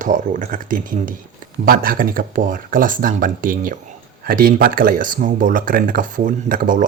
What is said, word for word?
thoro dakak tin hindi bat hakani kapor kelas dang banting yo hadin bat kalayas ngau baula keren daka phone daka baula